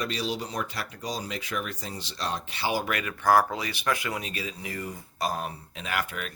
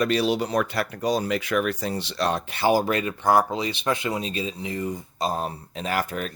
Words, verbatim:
to be a little bit more technical and make sure everything's uh, calibrated properly, especially when you get it new um, and after it